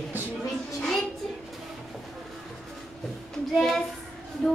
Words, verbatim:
which which dress